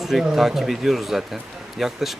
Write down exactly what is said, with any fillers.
sürekli takip ediyoruz zaten. Yaklaşık